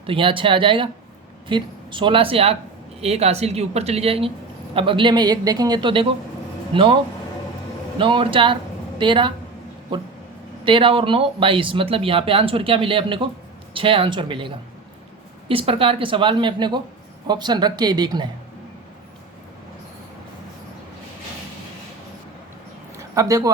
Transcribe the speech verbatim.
तो यहाँ छः आ जाएगा। फिर सोलह से आग एक हासिल की ऊपर चली जाएंगे। अब अगले में एक देखेंगे तो देखो नौ, नौ और चार तेरह, और तेरह और नौ बाईस, मतलब यहाँ पे आंसर क्या मिले अपने को, छः आंसर मिलेगा। इस प्रकार के सवाल में अपने को ऑप्शन रख के ही देखना है। अब देखो